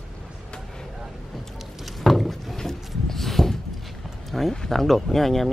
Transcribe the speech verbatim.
Đấy, dáng đổ nha anh em nhé.